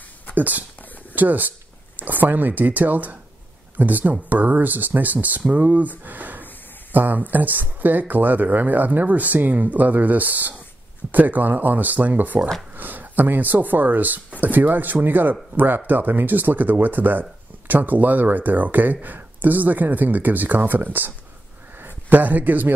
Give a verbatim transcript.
It's just finely detailed. I mean, there's no burrs. It's nice and smooth. Um, and it's thick leather. I mean, I've never seen leather this thick on, on a sling before. I mean, so far as, if you actually, when you got it wrapped up, I mean, just look at the width of that chunk of leather right there, okay? This is the kind of thing that gives you confidence. That it gives me